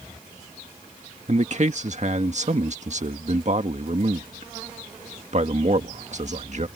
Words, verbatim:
and the cases had, in some instances, been bodily removed by the Morlocks, as I judged.